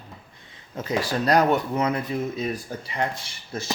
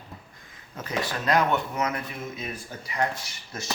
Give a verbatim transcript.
Okay, so now what we want to do is attach the